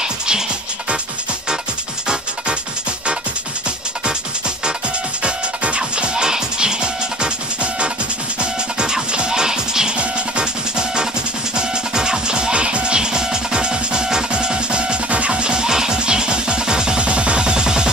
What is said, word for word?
(no speech)